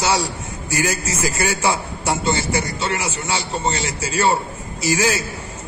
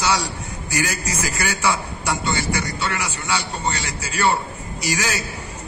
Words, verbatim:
directa y secreta, tanto en el territorio nacional como en el exterior, y de